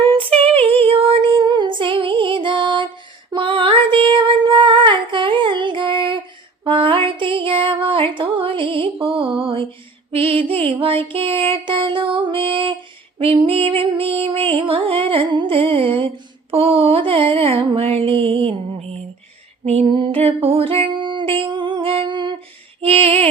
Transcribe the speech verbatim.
செவியோனின் செவிதான் மாதேவன் வார்கழல்கள் வாழ்த்திய வாழ்த்தோலி போய் விதிவாய் கேட்டலுமே விம்மி விம்மி மெய் மறந்து போதரமளியின் மேல் நின்று புரண்டிங்கன் ஏ